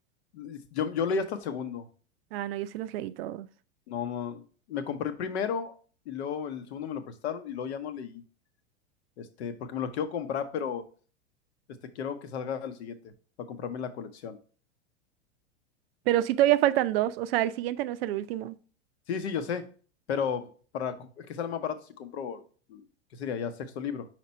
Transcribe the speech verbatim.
Yo, yo leí hasta el segundo. Ah, no, yo sí los leí todos. No, no. Me compré el primero y luego el segundo me lo prestaron y luego ya no leí. Este, porque me lo quiero comprar, pero este, quiero que salga el siguiente para comprarme la colección. Pero sí todavía faltan dos, o sea, el siguiente no es el último. Sí, sí, yo sé. Pero para es que sale más barato si compro, ¿qué sería ya? Sexto libro.